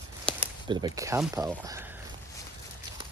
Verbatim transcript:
Bit of a camp out.